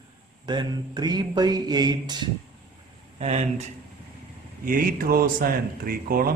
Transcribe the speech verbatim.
then three by eight and eight rows and three columns.